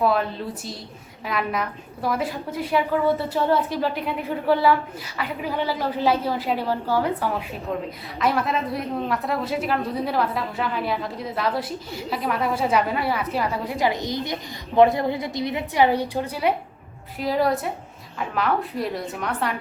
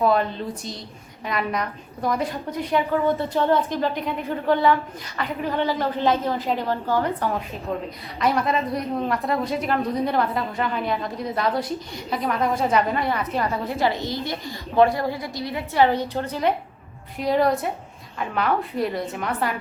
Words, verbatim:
ফল লুচি রান্না, তো তোমাদের সব কিছু শেয়ার করবো। তো চলো আজকে ব্লগটা এখান থেকে শুরু করলাম। আশা করি ভালো লাগলো, অবশ্যই লাইক এবং শেয়ার এবং কমেন্টস অবশ্যই করবে। আমি মাথাটা ধুই মাথাটা ঘষেছি, কারণ দুদিন ধরে মাথাটা ঘষা হয়নি, আর কাউকে যদি দাঁত বসি তাকে মাথা ঘষা যাবে না, আজকে মাথা ঘষেছি। আর এই যে বড় ছেলে বসে যে টিভি দেখছে, আর ওই যে ছোটো ছেলে শুয়ে রয়েছে, আর মাও শুয়ে রয়েছে। মা স্নান